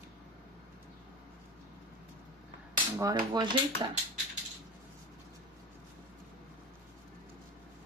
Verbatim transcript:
Agora eu vou ajeitar.